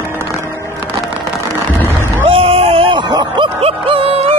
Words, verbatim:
Oh!